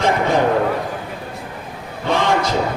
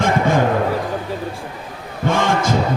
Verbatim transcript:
पाँच